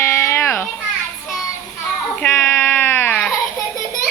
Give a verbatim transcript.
แล้วค่ะ